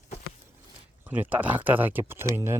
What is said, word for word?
그리고 따닥따닥 이렇게 붙어있는